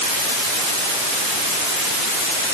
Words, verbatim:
(no speech)